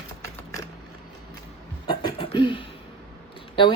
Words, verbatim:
เดี๋ยว